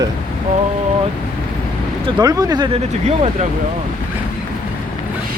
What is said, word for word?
어, 좀 넓은 데서 해야 되는데 좀 위험하더라고요.